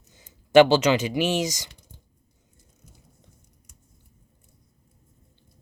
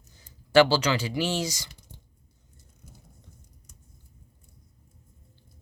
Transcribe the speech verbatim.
double jointed knees,